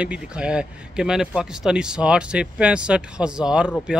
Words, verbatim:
भी दिखाया है कि मैंने पाकिस्तानी साठ से पैंसठ हज़ार रुपया